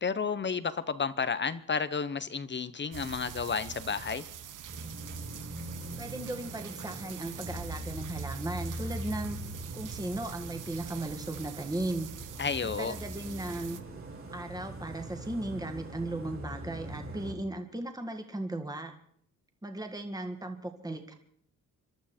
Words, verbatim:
Pero may iba ka pa bang paraan para gawing mas engaging ang mga gawain sa bahay? Pwedeng gawing paligsahan ang pag-aalaga ng halaman tulad ng kung sino ang may pinakamalusog na tanim. Ay oo, Magtalaga din ng araw para sa sining gamit ang lumang bagay at piliin ang pinakamalikhang gawa. Maglagay ng tampok na likha